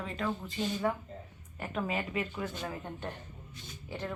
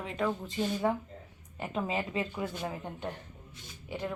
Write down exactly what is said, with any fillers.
এটাও গুছিয়ে নিলাম, একটা ম্যাট বের করে দিলাম এখানটায়, এটার